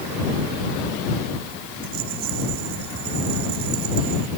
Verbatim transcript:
(no speech)